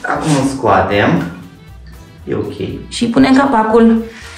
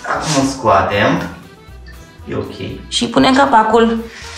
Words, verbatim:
Acum o scoatem. E ok. Și punem capacul.